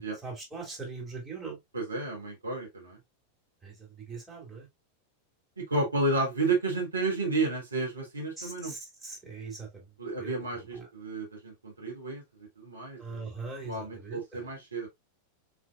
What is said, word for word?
Yeah. Sabes lá se estaríamos aqui ou não. Pois é, é uma incógnita, não é? É, exato, ninguém sabe, não é? E com a qualidade de vida que a gente tem hoje em dia, né? Sem as vacinas também não. S- É, exatamente. Havia mais risco de, da gente contrair doenças e tudo mais. E Aham, provavelmente exatamente. falecer É. mais cedo.